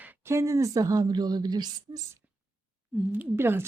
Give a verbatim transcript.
Kendiniz de hamile olabilirsiniz. Biraz